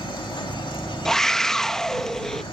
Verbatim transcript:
(no speech)